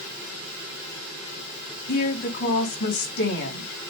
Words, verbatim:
Here the cross must stand,